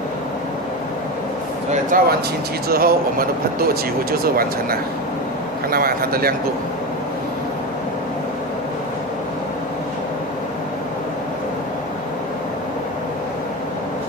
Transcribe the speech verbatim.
所以照完清漆之后，我们的喷镀几乎就是完成了，看到吗？它的亮度。